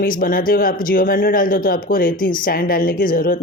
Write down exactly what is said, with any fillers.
mix बनाते हुए आप जियो मैनुअल डाल दो तो आपको रेती सैंड डालने की ज़रूरत